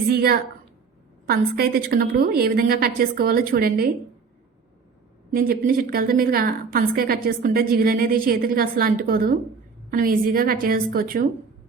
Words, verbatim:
ఈజీగా పనసకాయ తెచ్చుకున్నప్పుడు ఏ విధంగా కట్ చేసుకోవాలో చూడండి. నేను చెప్పిన చిట్కాలతో మీరు పనసకాయ కట్ చేసుకుంటే జిగులు అనేది చేతులకి అసలు అంటుకోదు. మనం ఈజీగా కట్ చేసుకోవచ్చు.